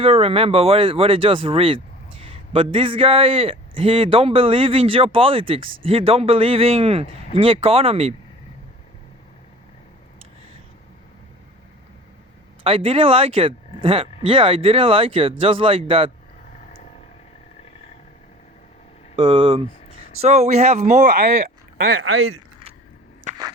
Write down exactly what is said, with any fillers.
even remember what, what I just read. But this guy, he don't believe in geopolitics. He don't believe in, in economy. I didn't like it. Yeah, I didn't like it. Just like that. Um, so we have more. I, I, I,